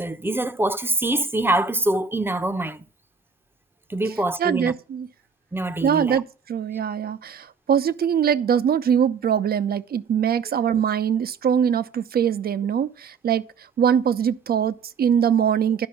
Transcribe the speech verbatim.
These are the positive seeds we have to sow in our mind to be Yeah, positive in our, that's in our daily yeah, life. that's true. Yeah, yeah. Positive thinking like does not remove problem. Like it makes our mind strong enough to face them. No, like one positive thoughts in the morning can